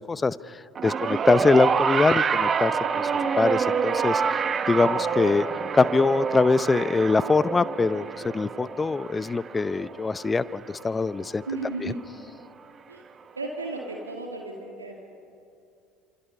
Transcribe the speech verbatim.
cosas, desconectarse de la autoridad y conectarse con sus pares. Entonces, digamos que cambió otra vez, eh, la forma, pero, pues, en el fondo es lo que yo hacía cuando estaba adolescente también. Creo que lo que todo adolescente hace.